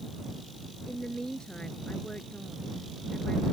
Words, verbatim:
In the meantime, I worked on, and my